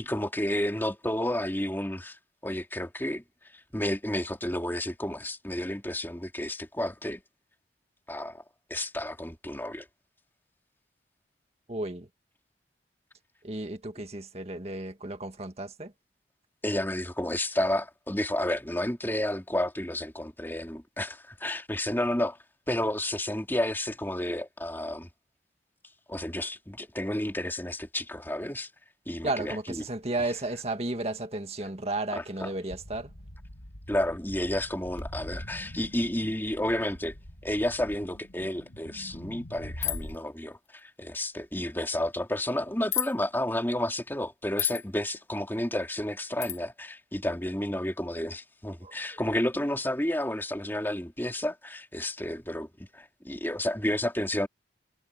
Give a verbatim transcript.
y como que notó ahí un, oye, creo que me, me dijo, te lo voy a decir como es. Me dio la impresión de que este cuate ah, estaba con tu novio. Uy, ¿y, y tú qué hiciste? ¿Le, le- lo confrontaste? Ella me dijo como estaba, dijo, a ver, no entré al cuarto y los encontré en... Me dice, no, no, no, pero se sentía ese como de, ah, o sea, yo, yo tengo el interés en este chico, ¿sabes? Y me Claro, quedé como que se aquí. sentía esa, esa vibra, esa tensión rara que no Ajá. debería estar. Claro, y ella es como un, a ver, y, y, y obviamente ella sabiendo que él es mi pareja, mi novio, este, y ves a otra persona, no hay problema, ah, un amigo más se quedó, pero ese ves como que una interacción extraña y también mi novio como de, como que el otro no sabía, bueno, está la señora de la limpieza, este, pero, y, o sea, vio esa tensión